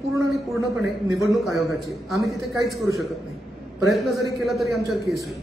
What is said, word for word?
पूर्ण आणि पूर्णपणे निवडणूक आयोगाची, आम्ही तिथे काहीच करू शकत नाही. प्रयत्न जरी केला तरी आमच्यावर केस होईल.